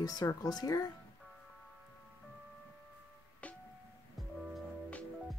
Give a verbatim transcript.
circles here.